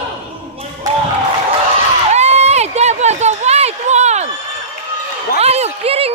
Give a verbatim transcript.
Hey, there was a white one! Are you kidding me?